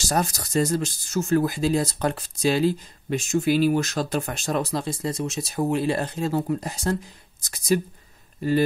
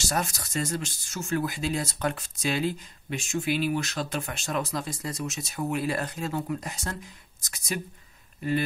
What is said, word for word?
باش تعرف تختزل، باش تشوف الوحده اللي غتبقى لك في التالي، باش تشوف يعني واش غضرب في عشرة أس ناقص ثلاثة واش تحول الى اخره. دونك من الاحسن تكتب